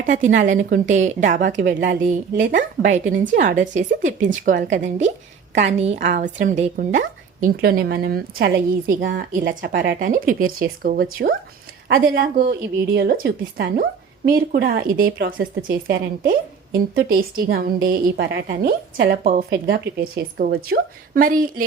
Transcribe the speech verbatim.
పరాటా తినాలనుకుంటే డాబాకి వెళ్ళాలి లేదా బయట నుంచి ఆర్డర్ చేసి తెప్పించుకోవాలి కదండి. కానీ ఆ అవసరం లేకుండా ఇంట్లోనే మనం చాలా ఈజీగా ఇలా పరాటాని ప్రిపేర్ చేసుకోవచ్చు. అది ఎలాగో ఈ వీడియోలో చూపిస్తాను. మీరు కూడా ఇదే ప్రాసెస్తో చేశారంటే ఎంతో టేస్టీగా ఉండే ఈ పరాటాని చాలా పర్ఫెక్ట్గా ప్రిపేర్ చేసుకోవచ్చు. మరి